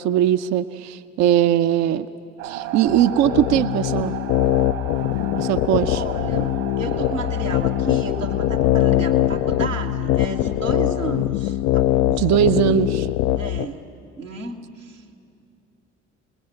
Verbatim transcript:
sobre isso. É... E, e quanto tempo essa, essa pós? Eu estou com material aqui, eu estou com material para ligar para a faculdade, é de dois anos. De dois anos? É.